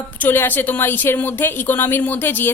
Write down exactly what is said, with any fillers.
চলে আসে তোমার ইসের মধ্যে, ইকোনমির মধ্যে, জিএস